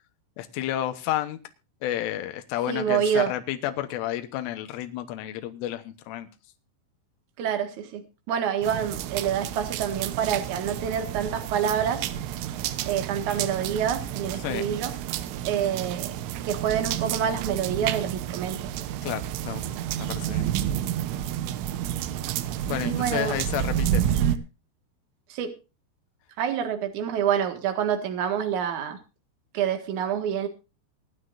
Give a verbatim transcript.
estilo funk, eh, está bueno que se repita porque va a ir con el ritmo, con el groove de los instrumentos. Claro, sí, sí. Bueno, ahí va, le da espacio también para que al no tener tantas palabras, eh, tanta melodía en el estribillo, sí. eh, que jueguen un poco más las melodías de los instrumentos. Claro, me parece bien. Bueno, entonces bueno, ahí se repite. Sí, ahí lo repetimos y bueno, ya cuando tengamos la... que definamos bien